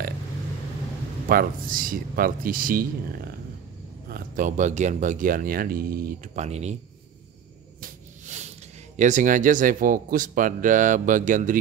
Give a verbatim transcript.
partisi, partisi atau bagian-bagiannya di depan ini. Ya, sengaja saya fokus pada bagian